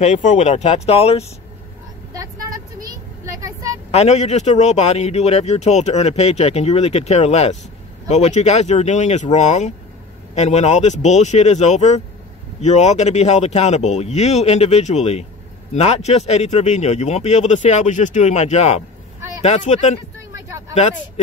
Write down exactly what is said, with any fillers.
pay for with our tax dollars? That's not up to me. Like I said. I know you're just a robot and you do whatever you're told to earn a paycheck and you really could care less. But okay. What you guys are doing is wrong. And when all this bullshit is over, you're all going to be held accountable. You individually. Not just Eddie Trevino. You won't be able to say I was just doing my job. I, that's I, what I'm the... Just doing my job. That's...